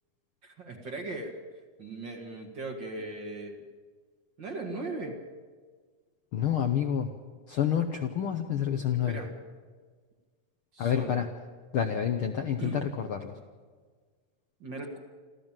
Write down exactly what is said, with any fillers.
Espera que me, me tengo que... ¿No eran nueve? No, amigo, son ocho. ¿Cómo vas a pensar que son Espera, nueve? A ver, son... para. Dale, a ver, intenta, intenta recordarlos. Merc-